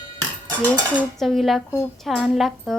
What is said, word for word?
हे सूप चवीला खूप छान लागतं.